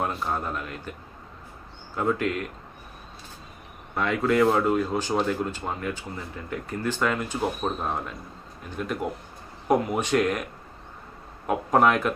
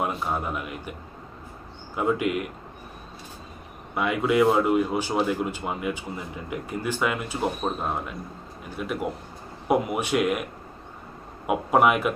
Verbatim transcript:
వాళ్ళకి కాదు అలాగైతే. కాబట్టి నాయకుడే వాడు యెహోషువ దగ్గర నుంచి మనం నేర్చుకుంది ఏంటంటే కింది స్థాయి నుంచి గొప్పవాడు కావాలని. ఎందుకంటే గొప్ప మోషే గొప్ప నాయకత్వం